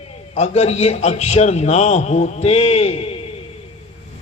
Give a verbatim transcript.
अगर ये अक्षर ना होते